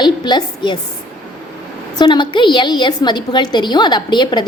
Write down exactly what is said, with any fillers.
I plus S. So நமக்கு L S மதிப்புகள் தெரியும், அது அப்படியே பிரதி